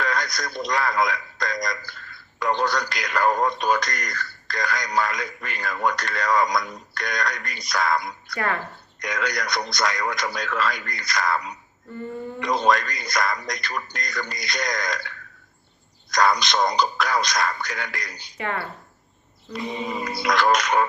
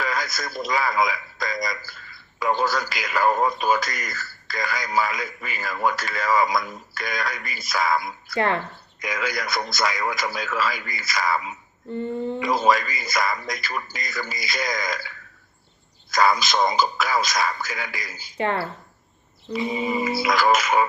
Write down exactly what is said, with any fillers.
แต่ให้ซื้อบนล่างแหละแต่เราก็สังเกตเราก็ตัวที่แกให้มาเลขวิ่งอ่ะงวดที่แล้วอ่ะมันแกให้วิ่งสามจ้ะแกก็ยังสงสัยว่าทำไมก็ให้วิ่งสามแล้วหวยวิ่งสามในชุดนี้ก็มีแค่สามสองกับเก้าสามแค่นั้นเองจ้ะอืมแล้วเขา